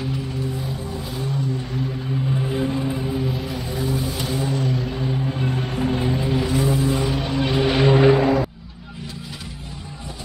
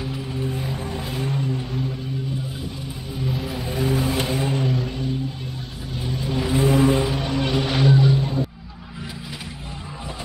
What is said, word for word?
(no speech)